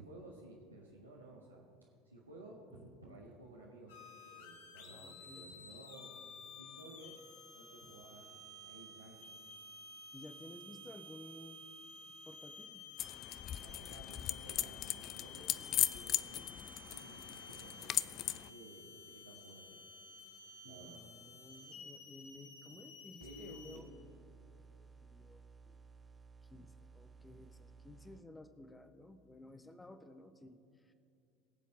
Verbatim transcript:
Si juego, sí, pero si no, no. O sea, si juego, pues por ahí juego con amigos. Pero si no, estoy solo, trato de jugar ahí tranqui. ¿Y ya tienes visto algún portátil? ¿Cómo es? Dijiste Neo quince, ok, esas quince son las pulgadas, ¿no? Bueno, esa es la otra, ¿no? Sí.